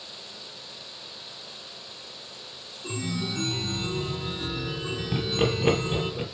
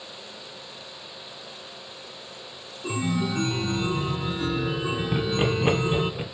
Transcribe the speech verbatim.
(no speech)